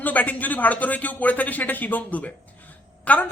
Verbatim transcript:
Batting যদি ভারতের হয়ে কেউ করে থাকে সেটা শিবম দুবে। কারণ